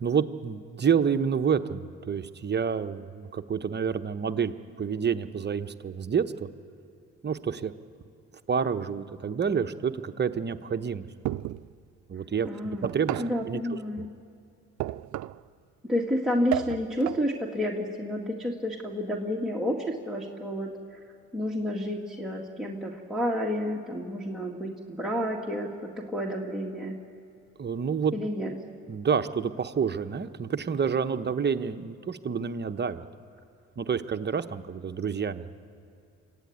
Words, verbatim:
Ну вот дело именно в этом. То есть я какую-то, наверное, модель поведения позаимствовал с детства, ну, что все в парах живут и так далее, что это какая-то необходимость. Вот я в себе М, потребности да, такой не чувствую. понимаю. То есть ты сам лично не чувствуешь потребности, но ты чувствуешь как бы давление общества, что вот нужно жить э, с кем-то в паре, там нужно быть в браке, вот такое давление Э, ну вот, или нет? да, что-то похожее на это. Но причем даже оно давление не то чтобы на меня давит. Ну, то есть каждый раз там, когда с друзьями